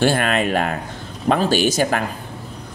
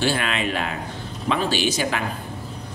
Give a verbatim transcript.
Thứ hai là bắn tỉa xe tăng.